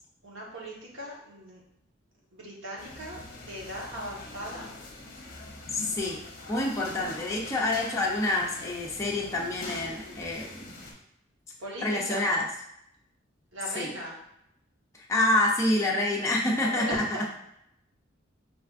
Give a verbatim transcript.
una política británica de edad avanzada. Sí, muy importante. De hecho, han hecho algunas eh, series también en, eh, relacionadas. La sí. reina. Ah, sí, la reina.